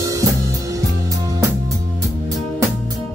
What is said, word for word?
(no speech)